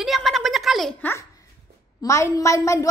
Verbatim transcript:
Ini yang mana banyak kali? Hah? Main-main-main